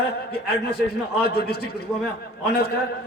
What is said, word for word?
कि एडमिनिस्ट्रेशन आज जो डिस्ट्रिक्ट में ऑनर्स का